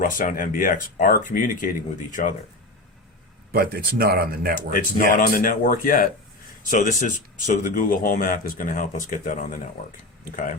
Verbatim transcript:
Rustown and M B X are communicating with each other. But it's not on the network It's yet. not on the network yet. So this is so the Google Home app is going to help us get that on the network. Okay.